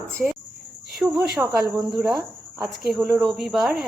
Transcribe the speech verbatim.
আছে। শুভ সকাল বন্ধুরা, আজকে হলো রবিবার।